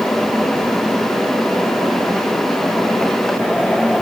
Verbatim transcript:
(no speech)